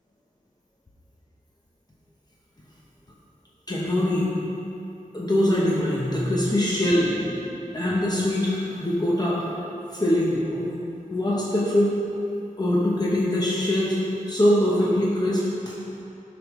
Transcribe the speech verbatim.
Cannoli, those are divine. The crispy shell and the sweet ricotta filling. What's the trick uh, to getting the shells so perfectly crisp?